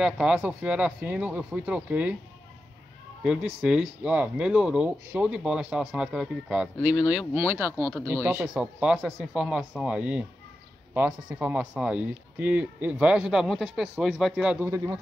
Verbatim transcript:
A caça, o fio era fino, eu fui e troquei pelo de seis. Ó, melhorou, show de bola a instalação elétrica daqui de casa. Diminuiu muito a conta de luz. Então, pessoal, passa essa informação aí. Passa essa informação aí, que vai ajudar muitas pessoas e vai tirar dúvida de muitas